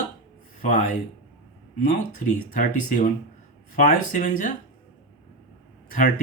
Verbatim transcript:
five. Now three. thirty-seven. five seven ja thirty.